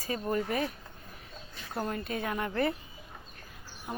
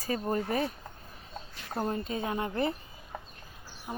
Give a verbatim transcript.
সে বলবে, কমেন্টে জানাবে।